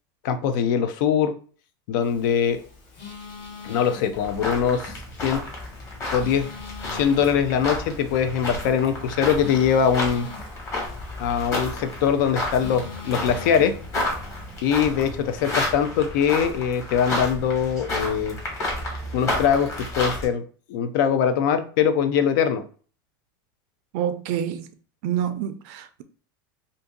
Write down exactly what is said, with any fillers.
Campos de Hielo Sur, donde, no lo sé, como por unos ciento diez, cien dólares la noche te puedes embarcar en un crucero que te lleva a un, a un sector donde están los, los glaciares y de hecho te acercas tanto que eh, te van dando eh, unos tragos que puede ser un trago para tomar, pero con hielo eterno. Ok, no.